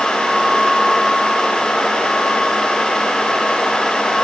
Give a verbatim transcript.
(no speech)